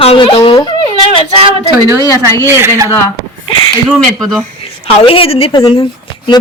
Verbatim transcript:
하고도 나 잡아 저희 너희 ꯉꯁꯥꯏꯒꯤ ꯀꯩꯅꯣꯗꯣ ꯍꯩꯒ꯭ꯔꯨ ꯃꯦꯠꯄꯗꯣ 하위 해든지 파전